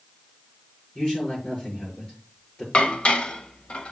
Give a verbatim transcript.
You shall lack nothing, Herbert. The